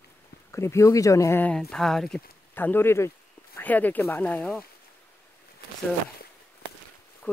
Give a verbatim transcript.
근데 비 오기 전에 다 이렇게 단돌이를 해야 될 게 많아요. 그래서